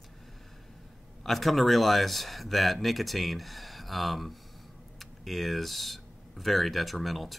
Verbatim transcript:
I've come to realize that nicotine um, is very detrimental